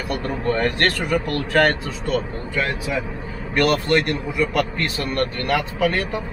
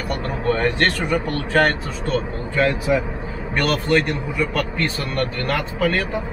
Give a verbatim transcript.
Другое. А здесь уже получается что? Получается, белофлейдинг уже подписан на двенадцать палетов.